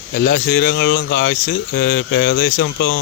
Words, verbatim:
എല്ലാ ശിഖരങ്ങളിലും കായ്ച്ച് ഏകദേശം ഇപ്പോൾ